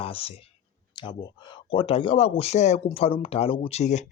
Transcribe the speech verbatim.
yabo. Kodwa kuyoba kuhle-ke kumfana omdala ukuthi-ke